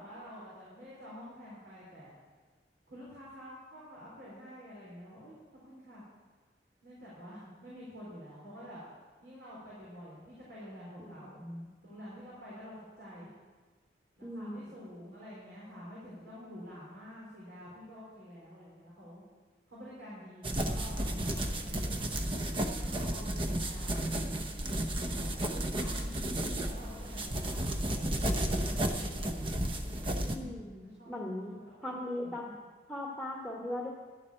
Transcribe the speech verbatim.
เราจะไม่ได้จองห้องแพงไปแต่คุณลูกค้าคะห้องเราอัปเกรดให้อะไรอย่างเงี้ยโอ้ยขอบคุณค่ะเนื่องจากว่าไม่มีคนอยู่แล้วเพราะว่าแบบยิ่งเราไปบ่อยๆที่จะไปโรงแรมของเราโรงแรมที่เราไปแล้วเราใจราคาไม่สูงอะไรอย่างเงี้ยค่ะไม่ถึงต้องหรูหรามากสีดาวที่โลกมีแล้วอะไรอย่างเงี้ยแล้วเขาเขาบริการดีเหมือนทางนี้ต้องชอบป้าตัวเรือด้วย